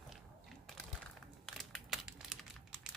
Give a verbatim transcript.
(no speech)